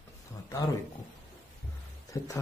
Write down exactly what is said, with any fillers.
따로 있고 세탁